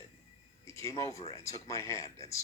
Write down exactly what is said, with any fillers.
He came over and took my hand and